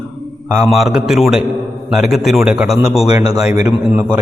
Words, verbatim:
ആ മാർഗത്തിലൂടെ നരകത്തിലൂടെ കടന്നു പോകേണ്ടതായി വരും എന്ന് പറയും.